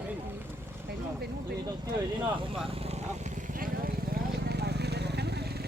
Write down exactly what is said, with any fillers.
ไปนู่นไปนู่นไปนู่นเนาะ